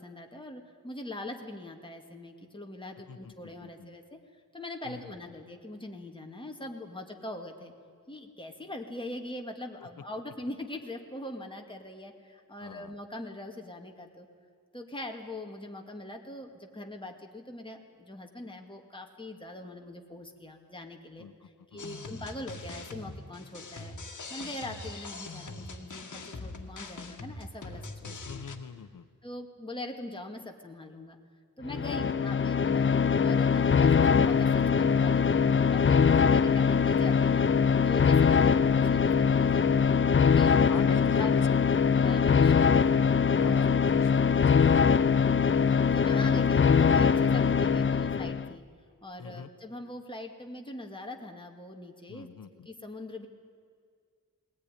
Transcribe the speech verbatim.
पसंद आता है और मुझे लालच भी नहीं आता है ऐसे में कि चलो मिला है तो हुँ, क्यों हुँ, हुँ, छोड़ें और हुँ। ऐसे-वैसे। तो मैंने पहले तो हुँ। मना कर दिया कि मुझे नहीं जाना है, सब भौचक्का हो गए थे कि कैसी लड़की है ये कि ये मतलब अ, आउट ऑफ इंडिया की ट्रिप को वो मना कर रही है और हाँ। मौका मिल रहा है उसे जाने का तो। तो ख़ैर वो मुझे मौका मिला तो जब घर में बातचीत हुई तो मेरे जो हस्बैंड हैं वो काफ़ी ज़्यादा उन्होंने मुझे फ़ोर्स किया जाने के लिए हुँ, हुँ, हुँ, हुँ। कि तुम पागल हो क्या? ऐसे मौके कौन छोड़ता है? मैंने कहा यार आपके बिना नहीं जाना मुझे, मुझे बच्चे छोड़ के कौन जाएगा, है ना? ऐसा वाला सिचुएशन हुँ, था। हुँ, हुँ, हुँ, हुँ। तो बोले अरे तुम जाओ मैं सब सँभाल लूँगा। तो मैं गई वहाँ पे है ना और मतलब लाजवाब बहुत है सच में वहाँ की और कहीं भी जाऊँगी अगर मैं घर नहीं जाती ना तो जैसे लगता है कि कुछ ना कुछ तो हो ही जाता है। क्योंकि हाँ, हाँ, नहीं, नहीं, हर जैसे मैं मेरे शौक हाँ, हाँ, प्लीज़ जी, बताइए। तो मैं वहाँ गई थी तो वही छह सात घंटे की एक तो वो फ्लाइट थी और हुँ, हुँ। जब हम वो फ्लाइट में जो नज़ारा था ना वो नीचे हुँ, हुँ, हुँ। क्योंकि समुद्र भी